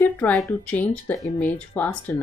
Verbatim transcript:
you try to change the image fast enough,